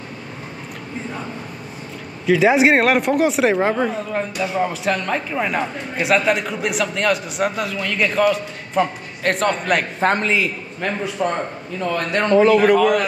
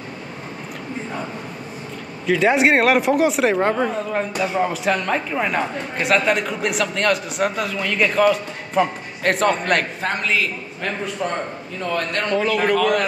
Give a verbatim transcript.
Your dad's getting a lot of phone calls today, Robert. Yeah, that's, what I, that's what I was telling Mikey right now. Because I thought it could have been something else. Because sometimes when you get calls from, it's all like family members, for, you know, and they don't all over the world.